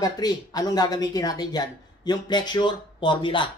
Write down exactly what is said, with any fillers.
three, anong gagamitin natin dyan? Yung flexure formula.